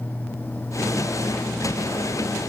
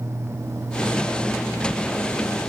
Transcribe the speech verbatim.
(no speech)